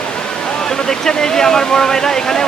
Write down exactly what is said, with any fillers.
আপনারা দেখছেন এই যে আমার বড় ভাইরা এখানে